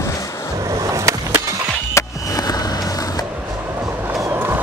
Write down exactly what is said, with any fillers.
(no speech)